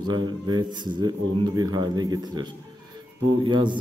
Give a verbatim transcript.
ve sizi olumlu bir hale getirir. Bu yaz